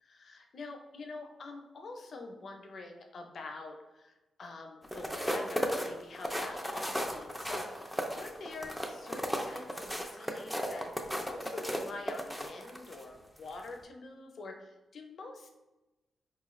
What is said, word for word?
Now, you know, I'm also wondering about um, the weather, maybe how that influences. Are there certain kinds of seeds that rely on wind or water to move, or do most